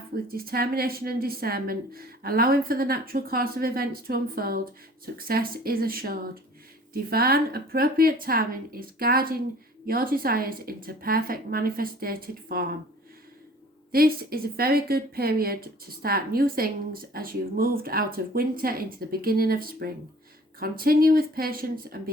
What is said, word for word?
with determination and discernment, allowing for the natural course of events to unfold, success is assured. Divine appropriate timing is guiding your desires into perfect manifested form. This is a very good period to start new things as you've moved out of winter into the beginning of spring. Continue with patience and be